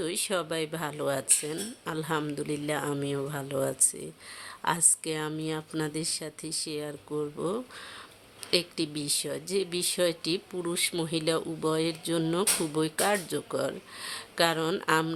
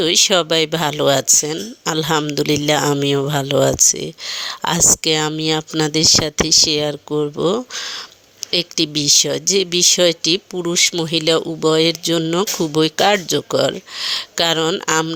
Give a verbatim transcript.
ওই সবাই ভালো আছেন, আলহামদুলিল্লাহ আমিও ভালো আছি। আজকে আমি আপনাদের সাথে শেয়ার করব একটি বিষয়, যে বিষয়টি পুরুষ মহিলা উভয়ের জন্য খুবই কার্যকর। কারণ আমরা